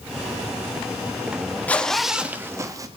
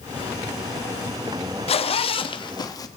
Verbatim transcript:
(no speech)